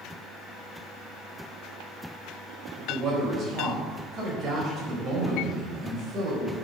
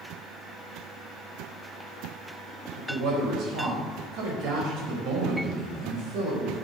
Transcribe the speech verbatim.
The weather is hot. Cut a gash to the bone of the knee and fill it with